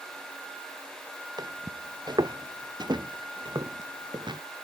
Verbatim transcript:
(no speech)